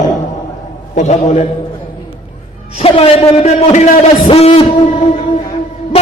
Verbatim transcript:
কথা বলেন, সবাই বলবে মহিলা বাসুর।